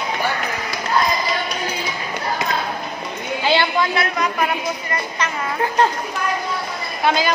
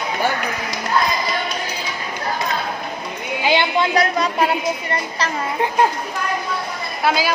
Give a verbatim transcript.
Ayan po ang dalawa para po silang tanga. Kami lang